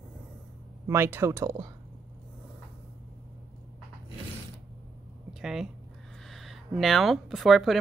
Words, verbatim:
my total. Okay. Now, before I put in